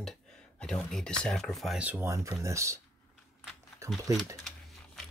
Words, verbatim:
I don't need to sacrifice one from this complete